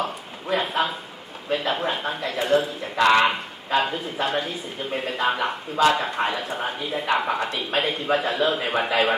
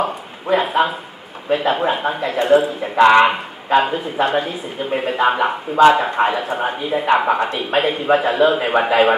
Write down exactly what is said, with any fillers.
ผู้บริหารตั้งเป็นแต่ผู้บริหารตั้งใจจะเลิกกิจการการซื้อสินทรัพย์และหนี้สินจึงเป็นไปตามหลักที่ว่าจะขายและชำระหนี้ได้ตามปกติไม่ได้คิดว่าจะเลิกในวันใดวัน